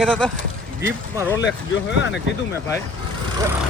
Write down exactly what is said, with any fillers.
કહેતા હતા ગિફ્ટમાં રોલેક્સ જો હોય ને કીધું મેં ભાઈ